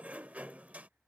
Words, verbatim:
(no speech)